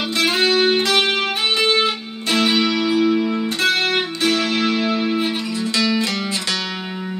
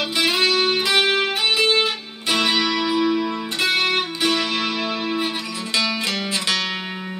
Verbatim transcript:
(no speech)